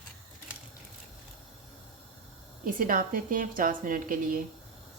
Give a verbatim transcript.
इसे ढक देते हैं पचास मिनट के लिए।